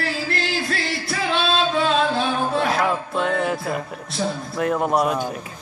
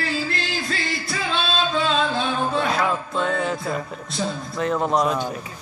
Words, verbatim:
في تراب الأرض حطيته. بيض الله وجهك.